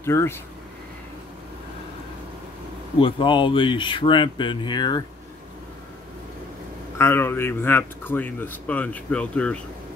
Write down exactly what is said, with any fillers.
with all these shrimp in here. I don't even have to clean the sponge filters.